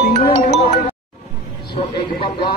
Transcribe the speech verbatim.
So,